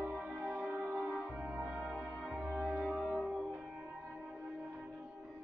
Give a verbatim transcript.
(no speech)